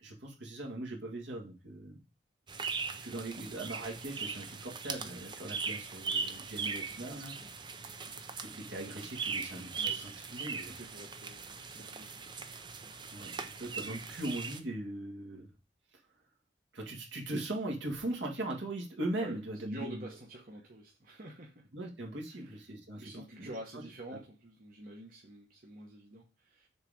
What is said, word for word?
Je pense que c'est ça, mais moi j'ai pas fait ça, donc heu, je suis dans les à Marrakech, c'est insupportable, heu, sur la place, heu, Jemaa el Fna là. C'était agressif, tous les syndicats s'instillaient. Ouais, ça donne plus envie de. Enfin, tu, tu te sens, ils te font sentir un touriste eux-mêmes. C'est dur de ne pas se sentir comme un touriste. Ouais, c'est impossible. C'est, c'est, c'est une culture assez différente en plus, donc j'imagine que c'est, c'est moins évident.